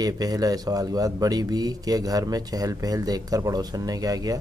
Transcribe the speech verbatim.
ये पहला सवाल के बाद बड़ी बी के घर में चहल पहल देखकर पड़ोसन ने क्या किया,